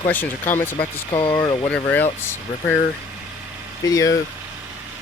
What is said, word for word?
questions or comments about this car or whatever else, repair video,